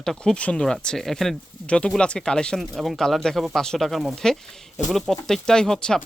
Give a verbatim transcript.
এটা খুব সুন্দর আছে। এখানে যতগুলো আজকে কালেকশন এবং কালার দেখাবো পাঁচশো টাকার মধ্যে, এগুলো প্রত্যেকটাই হচ্ছে